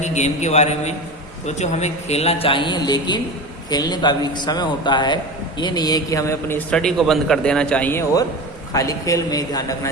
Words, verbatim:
Game के बारे में, तो जो हमें खेलना चाहिए लेकिन खेलने का भी समय होता है। ये नहीं है कि हमें अपनी स्टडी को बंद कर देना चाहिए और खाली खेल में ध्यान रखना